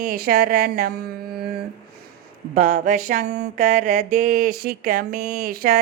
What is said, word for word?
शरणं भवशङ्करदेशिकमे शरणं